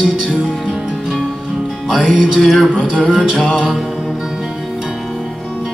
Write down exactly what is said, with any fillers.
To my dear brother John,